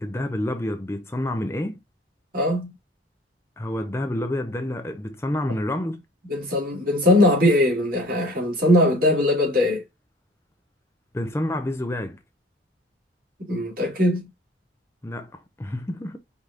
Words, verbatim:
الدهب الابيض بيتصنع من ايه؟ اه. هو الدهب الابيض ده اللي بيتصنع من الرمل. بنصنع بنصنع بيه ايه بن... احنا إحنا بنصنع بالدهب الابيض ده ايه؟ بنصنع بيه الزجاج. متأكد؟ لا.